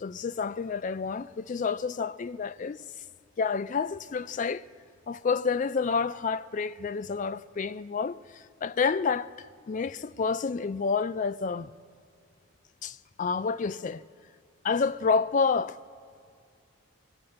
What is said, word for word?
So this is something that I want, which is also something that is, yeah, it has its flip side. Of course, there is a lot of heartbreak, there is a lot of pain involved, but then that makes a person evolve as a, uh, what you say, as a proper